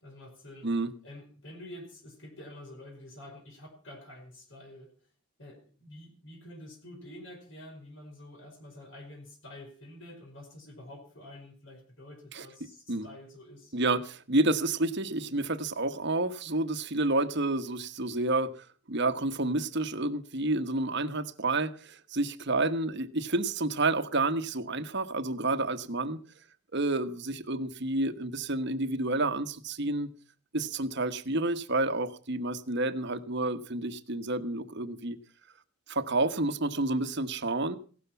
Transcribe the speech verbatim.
Das macht Sinn. Mhm. Ähm, wenn du jetzt es gibt ja immer so Leute, die sagen: „Ich habe gar keinen Style.“ Äh, wie wie könntest du denen erklären, wie man so erst mal seinen eigenen Style findet und was das überhaupt für einen vielleicht bedeutet, was Mhm. Style so ist? Ja, ne, das ist richtig. Ich mir fällt das auch auf, so, dass viele Leute so sich so sehr, ja, konformistisch irgendwie in so 'nem Einheitsbrei sich kleiden. I ich finde es zum Teil auch gar nicht so einfach, also grade als Mann, äh, sich irgendwie 'n bisschen individueller anzuziehen, ist zum Teil schwierig, weil auch die meisten Läden halt nur, finde ich, denselben Look irgendwie verkaufen, muss man schon so 'n bisschen schauen.